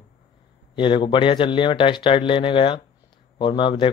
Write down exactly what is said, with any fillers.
ये देखो बढ़िया चल रही है। मैं टेस्ट राइड लेने गया और मैं अब देखो